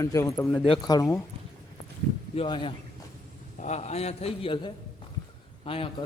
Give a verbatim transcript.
હું તમને દેખાડું જો અહીંયા અહીંયા થઈ ગયા છે અહીંયા